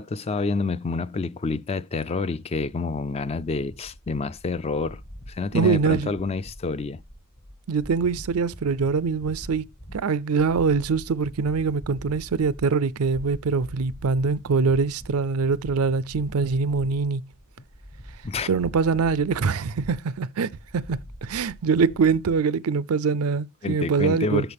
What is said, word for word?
Estaba viéndome como una peliculita de terror y quedé como con ganas de, de más terror. ¿Usted no tiene Uy, de no, pronto yo, alguna historia? yo tengo historias, pero yo ahora mismo estoy cagado del susto porque un amigo me contó una historia de terror y quedé, güey, pero flipando en colores, tralalero, tralala, chimpancini, monini. Pero no pasa nada, yo le, cu- yo le cuento, hágale que no pasa nada. Si me Cuente, pasa cuente, algo, porque